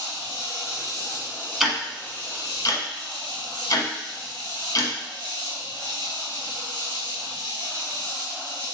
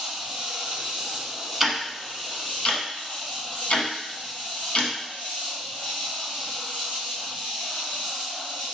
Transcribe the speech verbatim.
(no speech)